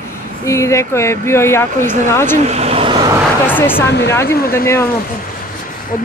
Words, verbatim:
i rekao je, bio jako iznenađen da sve sami radimo, da nemamo